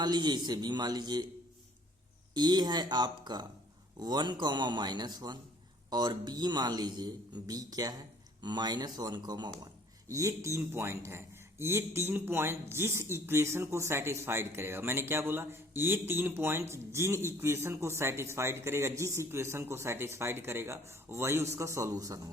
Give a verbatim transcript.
मान लीजिए इसे भी मान लीजिए ए है आपका वन कॉमा माइनस वन और बी मान लीजिए बी क्या है माइनस वन कॉमा वन। ये तीन पॉइंट है। ये तीन पॉइंट जिस इक्वेशन को सेटिस्फाइड करेगा, मैंने क्या बोला, ये तीन पॉइंट जिन इक्वेशन को सेटिस्फाइड करेगा, जिस इक्वेशन को सेटिस्फाइड करेगा वही उसका सॉल्यूशन होगा।